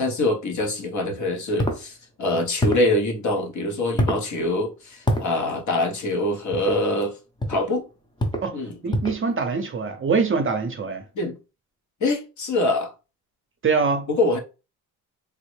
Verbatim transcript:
但是我比较喜欢的可能是呃球类的运动，比如说羽毛球啊、呃、打篮球和跑步。哦，嗯，你你喜欢打篮球哎？我也喜欢打篮球哎。嗯，诶，是啊，对啊，不过我